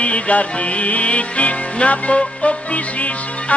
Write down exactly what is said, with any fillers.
Δαρνίκη να πω οπτήσεις